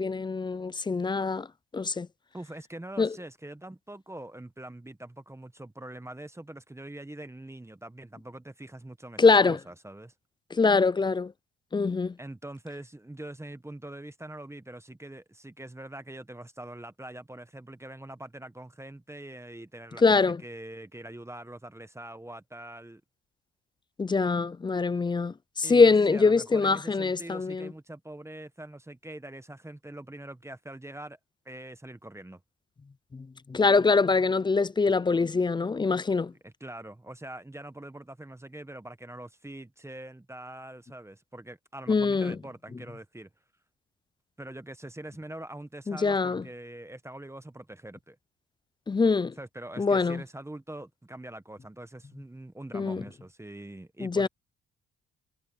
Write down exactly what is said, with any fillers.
vienen sin nada, no sé. Uf, es que no lo sé, es que yo tampoco, en plan, vi tampoco mucho problema de eso, pero es que yo viví allí de niño también, tampoco te fijas mucho en esas claro, cosas, ¿sabes? Claro, claro. Uh-huh. Entonces, yo desde mi punto de vista no lo vi, pero sí que, sí que es verdad que yo tengo estado en la playa, por ejemplo, y que venga una patera con gente y, y tener la claro. gente que, que ir a ayudarlos, darles agua, tal... Ya, madre mía. Sí, en, sí yo he visto imágenes sentido, también. Sí que hay mucha pobreza, no sé qué, y tal, y esa gente lo primero que hace al llegar es salir corriendo. Claro, claro, para que no les pille la policía, ¿no? Imagino. Claro, o sea, ya no por deportación, no sé qué, pero para que no los fichen, tal, ¿sabes? Porque a lo mejor mm. ni te deportan, quiero decir. Pero yo que sé, si eres menor, aún te salvas ya. porque están obligados a protegerte. Uh-huh. ¿Sabes? Pero es bueno. que si eres adulto, cambia la cosa. Entonces es un, un dramón mm. eso, sí. Y ya. Pues,